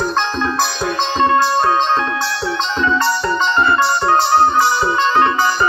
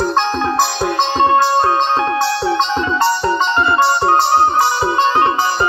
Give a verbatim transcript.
(no speech)